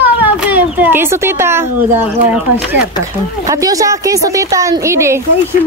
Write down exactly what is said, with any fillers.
Kiss to tita. Katiusa, kiss to tita, Ide.